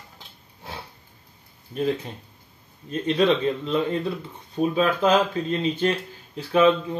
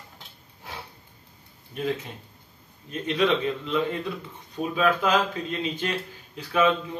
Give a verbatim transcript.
ये देखें, ये इधर इधर फूल बैठता है, फिर ये नीचे इसका